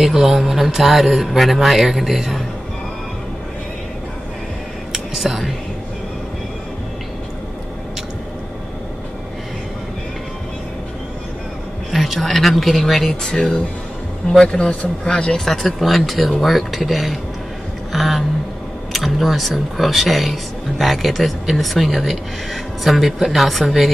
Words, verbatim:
Gloam, and I'm tired of running my air conditioner. So alright, y'all, and I'm getting ready to I'm working on some projects. I took one to work today. Um I'm doing some crochets. I'm back at the in the swing of it. So I'm gonna be putting out some videos.